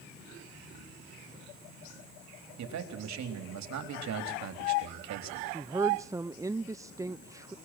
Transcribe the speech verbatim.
The effect of machinery must not be judged by the extreme cases. We heard some indistinct